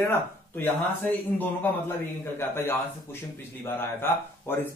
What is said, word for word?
है ना। तो यहां से इन दोनों का मतलब ये निकल के आता है, यहां से क्वेश्चन पिछली बार आया था और इस